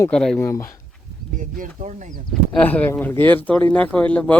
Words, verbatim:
શું કરાયું આમાં બે ગેર તોડ નાખ્યા. અરે પણ ગેર તોડી નાખો એટલે બહુ